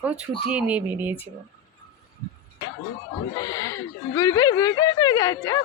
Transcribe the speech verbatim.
ও ছুটিয়ে নিয়ে বেরিয়েছিল। গুড়গুড় গুড়গুড় করে যাচ্ছে।